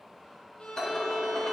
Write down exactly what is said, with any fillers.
(no speech)